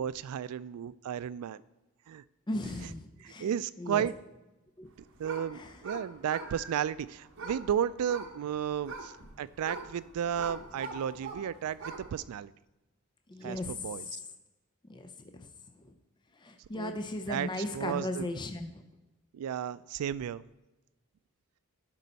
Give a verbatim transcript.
watch Iron Mo- Iron Man is Yes. quite um, yeah, that personality. We don't um, uh, attract with the ideology. We attract with the personality as per boys. Yes. Yes, yes. Yeah, So this is a that nice was the, conversation. yeah, same here.